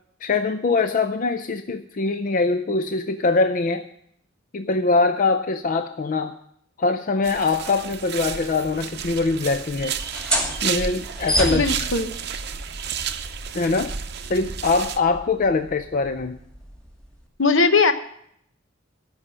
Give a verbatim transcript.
शायद उनको ऐसा अभी ना इस चीज़ की फील नहीं आई, उनको इस चीज़ की कदर नहीं है कि परिवार का आपके साथ होना, हर समय आपका अपने परिवार के साथ होना कितनी बड़ी ब्लेसिंग है। मुझे ऐसा लग बिल्कुल है ना। सही, आप आपको क्या लगता है इस बारे में? मुझे भी